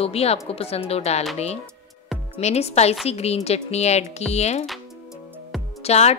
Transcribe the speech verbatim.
जो भी आपको पसंद हो डाल दें। मैंने स्पाइसी ग्रीन चटनी ऐड की है। चार